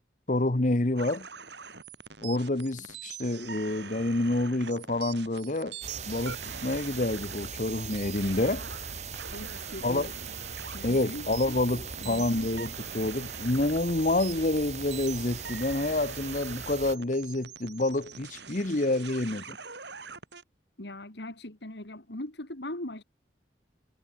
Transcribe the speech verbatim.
Çoruh Nehri var. Orada biz işte e, dayımın oğluyla falan böyle balık tutmaya giderdik o Çoruh Nehri'nde. Ala, evet, alabalık falan böyle tutuyorduk. İnanılmaz derecede lezzetli. Ben hayatımda bu kadar lezzetli balık hiçbir yerde yemedim. Ya gerçekten öyle. Onun tadı bambaşka.